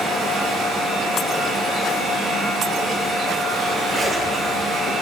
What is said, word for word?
(no speech)